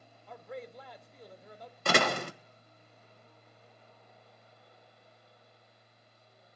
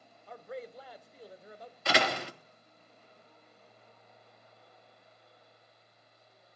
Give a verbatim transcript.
Our brave lads feel that they're about